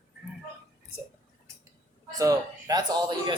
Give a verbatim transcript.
So, so that's all that you guys